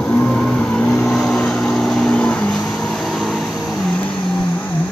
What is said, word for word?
(no speech)